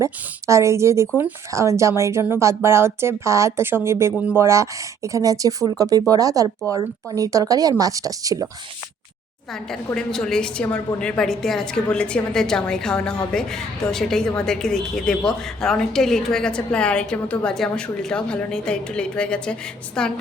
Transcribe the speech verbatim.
থাকবে। আর এই যে দেখুন আমার জামাইয়ের জন্য ভাত বাড়া হচ্ছে, ভাত তার সঙ্গে বেগুন বড়া, এখানে আছে ফুলকপি বড়া, তারপর পনির তরকারি আর মাছ টাছ ছিল। স্নান টান করে আমি চলে এসেছি আমার বোনের বাড়িতে, আর আজকে বলেছি আমাদের জামাই খাওয়ানো হবে, তো সেটাই তোমাদেরকে দেখিয়ে দেবো। আর অনেকটাই লেট হয়ে গেছে, প্রায় আড়াইটার মতো বাজে, আমার শরীরটাও ভালো নেই তাই একটু লেট হয়ে গেছে। স্নান